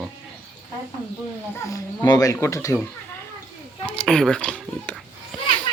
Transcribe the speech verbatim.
Mobile कुठं ठेवू? हे बघ इथं.